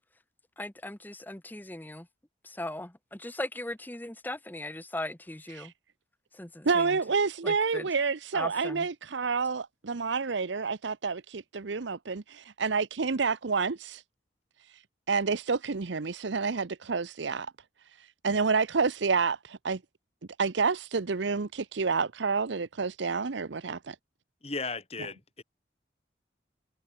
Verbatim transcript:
I I'm just I'm teasing you. So, just like you were teasing Stephanie, I just thought I'd tease you since it No, it seemed was like very good. weird. So I Awesome. made Carl the moderator. I thought that would keep the room open. And I came back once and they still couldn't hear me. So then I had to close the app. And then when I closed the app, I I guess, did the room kick you out, Carl? Did it close down or what happened? Yeah, it Yeah. did. It,